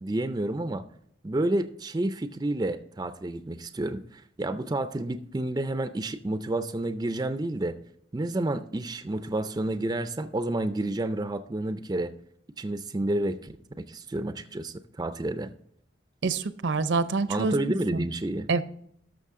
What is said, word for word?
diyemiyorum ama böyle şey fikriyle tatile gitmek istiyorum. Ya bu tatil bittiğinde hemen iş motivasyonuna gireceğim değil de ne zaman iş motivasyonuna girersem o zaman gireceğim rahatlığını bir kere içime sindirerek gitmek istiyorum açıkçası tatile de. E süper zaten Anlatabildim mi çözmüşsün. dediğim şeyi? Evet.